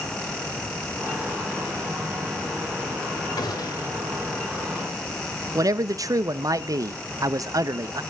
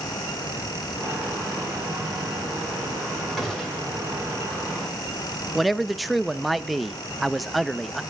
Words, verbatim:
Whatever the true one might be, I was utterly